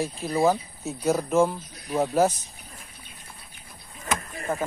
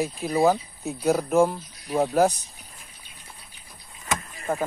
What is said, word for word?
kiloan, tiger dom dua belas.